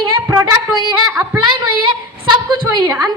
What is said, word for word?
Product वही है, upline वही है, सब कुछ वही है।